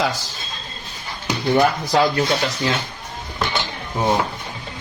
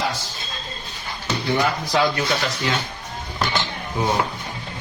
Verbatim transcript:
Di ba? Sound yung katas niya. Oh.